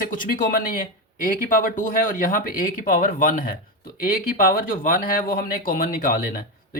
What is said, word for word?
से कुछ भी कॉमन नहीं है, ए की पावर टू है और यहाँ पे ए की पावर वन है, तो ए की पावर जो वन है वो हमने कॉमन निकाल लेना है। तो